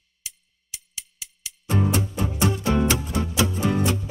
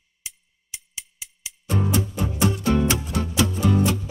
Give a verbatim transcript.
(no speech)